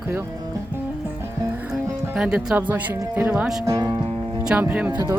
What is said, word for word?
Ben de Trabzon şenlikleri var. Can Premit'e doğru